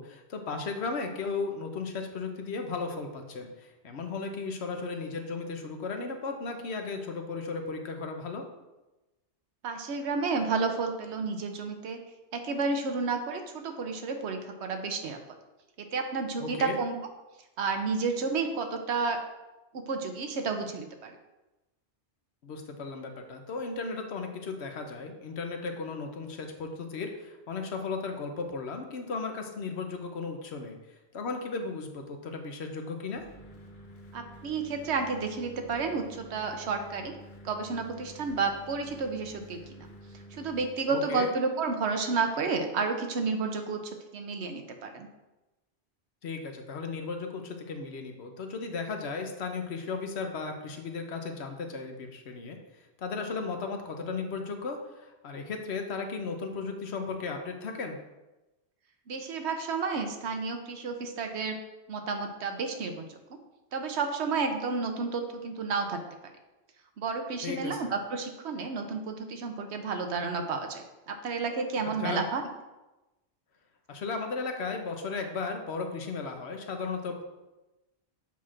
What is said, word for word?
তো পাশের গ্রামে কেউ নতুন সেচ প্রযুক্তি দিয়ে ভালো ফল পাচ্ছে। এমন হলে কি সরাসরি নিজের জমিতে শুরু করা নিরাপদ, নাকি আগে ছোট পরিসরে পরীক্ষা করা ভালো? পাশের গ্রামে ভালো ফল পেলেও নিজের জমিতে একেবারে শুরু না করে ছোট পরিসরে পরীক্ষা করা বেশ নিরাপদ। এতে আপনার ঝুঁকিটা ওকে। কমবে আর নিজের জমি কতটা উপযোগী সেটাও বুঝে নিতে পারেন। বুঝতে পারলাম ব্যাপারটা। তো ইন্টারনেটে তো অনেক কিছু দেখা যায়। ইন্টারনেটে কোনো নতুন সেচ পদ্ধতির অনেক সফলতার গল্প পড়লাম, কিন্তু আমার কাছে নির্ভরযোগ্য কোনো উৎস নেই। তখন কিভাবে বুঝবো তথ্যটা বিশ্বাসযোগ্য কিনা? আপনি এক্ষেত্রে আগে দেখে নিতে পারেন উৎসটা সরকারি, গবেষণা প্রতিষ্ঠান বা পরিচিত বিশেষজ্ঞের কিনা। শুধু ব্যক্তিগত ওকে। গল্পের উপর ভরসা না করে আরো কিছু নির্ভরযোগ্য উৎস থেকে মিলিয়ে নিতে পারেন। ঠিক আছে, তাহলে নির্ভরযোগ্য উৎস থেকে মিলিয়ে নিব। তো যদি দেখা যায় স্থানীয় কৃষি অফিসার বা কৃষিবিদের কাছে জানতে চায় এই বিষয় নিয়ে, তাদের আসলে মতামত কতটা নির্ভরযোগ্য? আর এক্ষেত্রে তারা কি নতুন প্রযুক্তি সম্পর্কে আপডেট থাকেন? বেশিরভাগ সময় স্থানীয় কৃষি অফিসারদের মতামতটা বেশ নির্ভরযোগ্য। তবে সবসময় একদম নতুন তথ্য কিন্তু নাও থাকতে পারে। বড় কৃষি ঠিক মেলা আছে। বা প্রশিক্ষণে নতুন পদ্ধতি সম্পর্কে ভালো ধারণা পাওয়া যায়। আপনার এলাকায় কি এমন আচ্ছা, মেলা হয়? আসলে আমাদের এলাকায় বছরে একবার বড় কৃষি মেলা হয়, সাধারণত